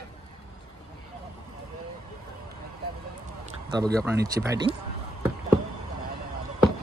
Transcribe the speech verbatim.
तब गया अपना नीचे बैटिंग।